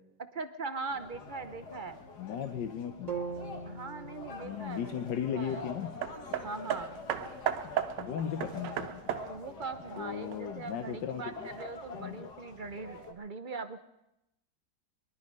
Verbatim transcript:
अच्छा, अच्छा, हाँ, देखा है, देखा है। मैं भेजूँगा तुम्हें। हाँ, नहीं, नहीं, देखा है बीच में मैंने। घड़ी लगी होती है ना, हाँ, हाँ। वो मुझे पसंद है। तो वो काफ़ी हाँ, एक जैसे आप मैं घड़ी सोच की रहा हूँ बात कि कर रहे हो तो बड़ी-सी घड़ी घड़ी भी आप